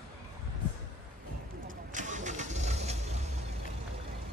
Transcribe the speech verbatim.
(no speech)